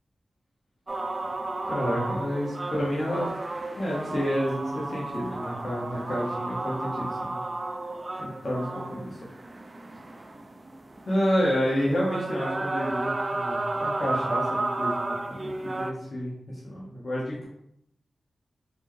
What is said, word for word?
Caraca, mas pra mim ela. É, seria esse sentido, né? Na, ca- na caixinha faz sentido, sim. Eu tava me confundindo só. Ah, é, aí realmente tem mais poderia. Uma cachaça, depois de um pouquinho. Esse, esse nome. Agora de